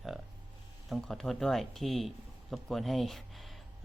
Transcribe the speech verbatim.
เอ่อต้องขอโทษด้วยที่รบกวนให้